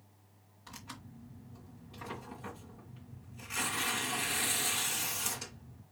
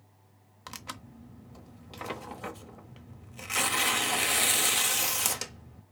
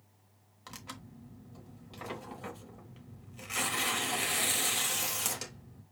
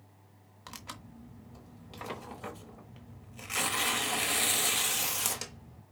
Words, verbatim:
(no speech)